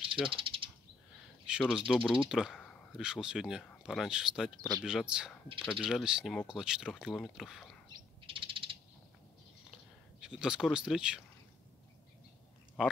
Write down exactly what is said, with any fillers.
Все. Еще раз доброе утро. Решил сегодня пораньше встать, пробежаться. Пробежались с ним около четырёх километров. До скорой встречи.